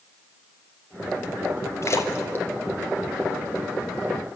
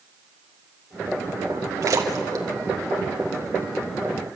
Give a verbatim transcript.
(no speech)